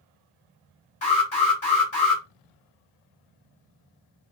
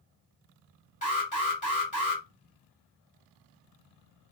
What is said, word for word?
(no speech)